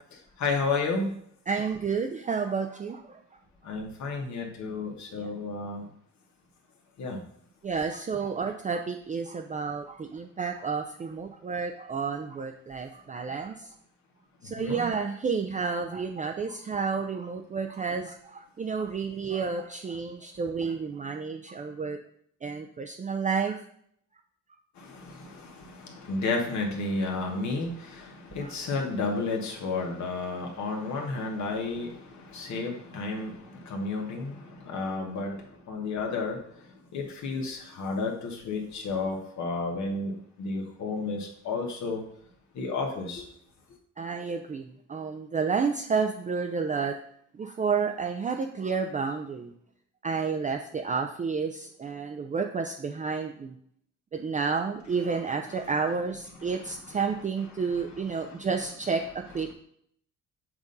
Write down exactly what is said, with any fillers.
Hi, how are you? I'm good. How about you? I'm fine here too. Yeah. So, uh, yeah, Yeah, so our topic is about the impact of remote work on work life balance. So, hmm yeah, hey, have you noticed how remote work has, you know, really uh, changed the way we manage our work and personal life? definitely. Uh, me, it's a double-edged sword. Uh, on one hand, I save time commuting, uh, but on the other, it feels harder to switch off uh, when the home is also the office. I agree. Um, the lines have blurred a lot. Before, I had a clear boundary. I left the office and work was behind me. But now, even after hours, it's tempting to, you know, just check a quick